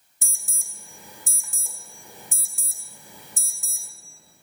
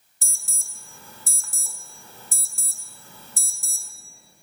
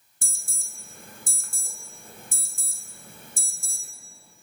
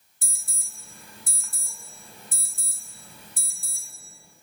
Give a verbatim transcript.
(no speech)